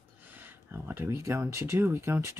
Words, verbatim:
Now what are we going to do? We're going to